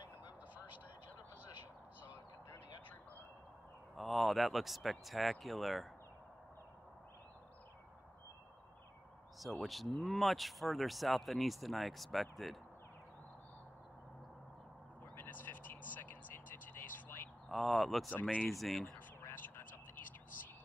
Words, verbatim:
Oh, that looks spectacular. So, which is much further south and east than I expected. Four minutes, fifteen seconds into today's flight. Oh, it looks amazing.